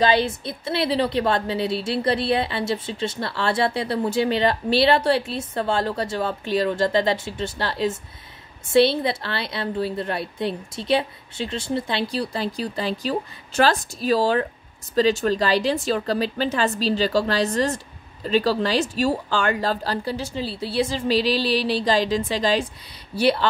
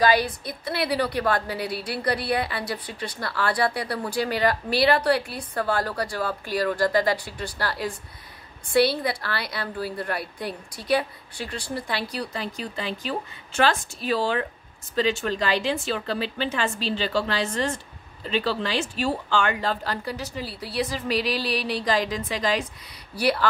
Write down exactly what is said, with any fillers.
Guys इतने दिनों के बाद मैंने रीडिंग करी है एंड जब श्री कृष्णा आ जाते हैं तो मुझे मेरा मेरा तो एटलीस्ट सवालों का जवाब क्लियर हो जाता है that Shri Krishna is saying that I am doing the right thing. ठीक है Shri Krishna, thank you thank you thank you. Trust your spiritual guidance, your commitment has been recognized recognized you are loved unconditionally. तो ये सिर्फ मेरे लिए नहीं गाइडेंस है guys, ये